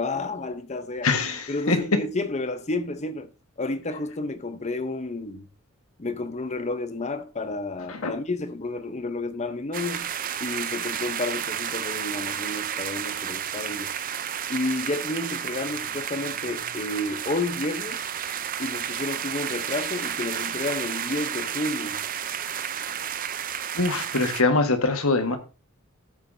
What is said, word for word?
Ah, maldita sea. Pero no sé, siempre, ¿verdad? Siempre, siempre. Ahorita justo me compré un, me compré un reloj Smart para, para mí, se compró un un reloj Smart mi novio y se compró un par de cositas de Amazon para uno que le gustaron. Y ya tenían que entregarme supuestamente eh, hoy viernes y nos pusieron que hubo un retraso y que nos entregan el diez de junio. Uf, pero es que además de atraso de más.